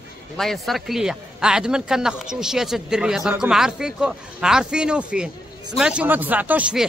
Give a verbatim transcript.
الله ينصرك ليا قاعد من كناخذ توشيات الدريه دركم عارفينكم عارفينو فين سمعتوا ما تزعطوش فيه